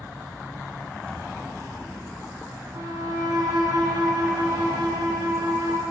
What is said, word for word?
(no speech)